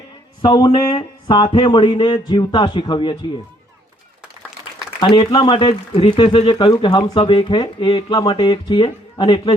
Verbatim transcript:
સૌને સાથે મળીને જીવતા શીખવીએ છીએ અને એટલા માટે રીતેશે જે કહ્યું કે હમ સબ એક હે, એ એટલા માટે એક છીએ અને એટલે